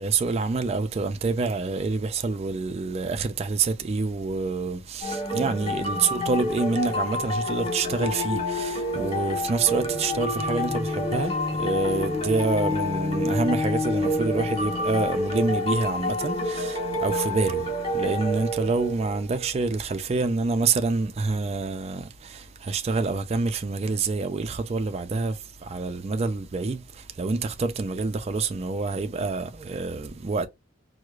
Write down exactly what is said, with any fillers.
سوق العمل، او تبقى متابع ايه اللي بيحصل واخر التحديثات ايه، ويعني السوق طالب ايه منك عامة عشان تقدر تشتغل فيه وفي نفس الوقت تشتغل في الحاجة اللي انت بتحبها. ده من اهم الحاجات اللي المفروض الواحد يبقى ملم بيها عامة او في باله، لان انت لو ما عندكش الخلفية ان انا مثلا هشتغل او هكمل في المجال ازاي، او ايه الخطوة اللي بعدها على المدى البعيد، لو انت اخترت المجال ده خلاص ان هو هيبقى وقت